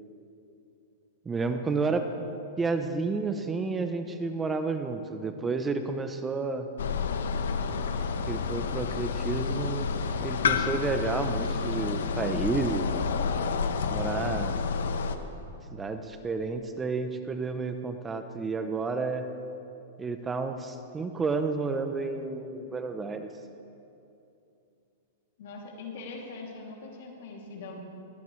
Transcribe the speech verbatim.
Me lembro quando eu era piazinho, assim, a gente morava junto. Depois ele começou a... Ele foi pro atletismo, ele começou a viajar um monte de países, morar em cidades diferentes, daí a gente perdeu meio contato. E agora ele tá há uns cinco anos morando em Buenos Aires. Nossa, interessante, eu nunca tinha conhecido alguém.